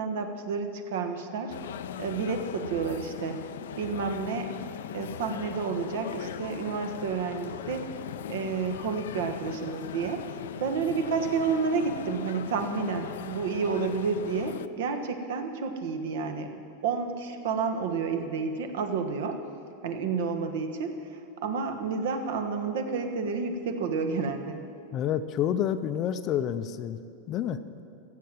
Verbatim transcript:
stand-upçıları çıkarmışlar. Bilet satıyorlar işte. Bilmem ne sahnede olacak. İşte üniversite öğrencisi komik bir arkadaşımız diye. Ben öyle birkaç kere onlara gittim. Hani tahminen bu iyi olabilir diye. Gerçekten çok iyiydi yani. on kişi falan oluyor izleyici. Az oluyor. Hani ünlü olmadığı için. Ama mizah anlamında kaliteleri yüksek oluyor genelde. Evet, çoğu da hep üniversite öğrencisi, değil mi?